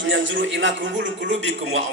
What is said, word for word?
yanzuru ila qulubikum wa